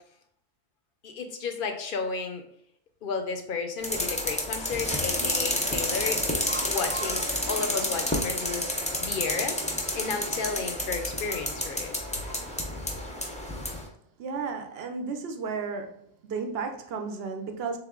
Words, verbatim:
it's just like showing, well, this person who did a great concert, aka Taylor, is watching all of us watching versus Vieira, and I'm telling her experience for it. Yeah, and this is where the impact comes in because